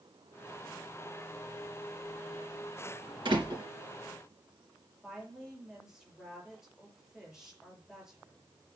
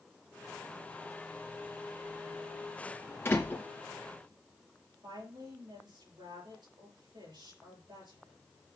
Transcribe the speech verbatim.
Finely minced rabbit or fish are better.